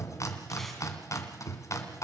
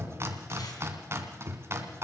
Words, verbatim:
(no speech)